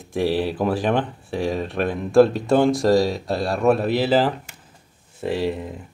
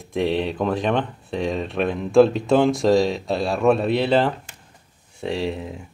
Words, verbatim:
este, ¿cómo se llama? Se reventó el pistón, se agarró la biela, se